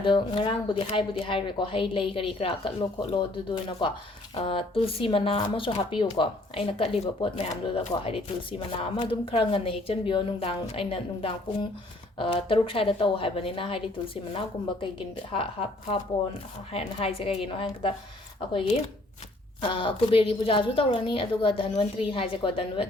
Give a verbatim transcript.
ꯑꯗꯣ ꯉꯔꯥꯡꯕꯨꯗꯤ ꯍꯥꯏꯕꯨꯗꯤ ꯍꯥꯏꯔꯦꯀꯣ ꯍꯩ ꯂꯩ ꯀꯔꯤ ꯀꯔꯥ ꯀꯠꯂꯣ ꯈꯣꯠꯂꯣ ꯑꯗꯨꯗꯨꯅꯀꯣ ꯇꯨꯜꯁꯤ ꯃꯅꯥ ꯑꯃꯁꯨ ꯍꯥꯞꯄꯤꯌꯨꯀꯣ ꯑꯩꯅ ꯀꯠꯂꯤꯕ ꯄꯣꯠ ꯃꯌꯥꯝꯗꯨꯗꯀꯣ ꯍꯥꯏꯗꯤ ꯇꯨꯜꯁꯤ ꯃꯅꯥ ꯑꯃ ꯑꯗꯨꯝ ꯈꯔ ꯉꯟꯅ ꯍꯦꯛꯆꯟꯕꯤꯌꯣ ꯅꯨꯡꯗꯥꯡ ꯑꯩꯅ ꯅꯨꯡꯗꯥꯡ ꯄꯨꯡ ꯇꯔꯨꯛ ꯁ꯭ꯋꯥꯏꯗ ꯇꯧ ꯍꯥꯏꯕꯅꯤꯅ ꯍꯥꯏꯗꯤ ꯇꯨꯜꯁꯤ ꯃꯅꯥꯒꯨꯝꯕ ꯀꯩꯒꯤ ꯍꯥꯞꯄꯣ ꯍꯥꯏꯁꯦ ꯀꯩꯒꯤꯅꯣ ꯍꯥꯏꯕꯗ ꯑꯩꯈꯣꯏꯒꯤ ꯀꯨꯕꯦꯔꯒꯤ ꯄꯨꯖꯥꯁꯨ ꯇꯧꯔꯅꯤ ꯑꯗꯨꯒ ꯙꯟꯋꯟꯇ꯭ꯔꯤ ꯍꯥꯏꯁꯦꯀꯣ